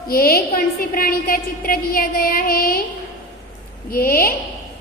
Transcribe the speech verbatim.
ये कौन से प्राणी का चित्र दिया गया है? ये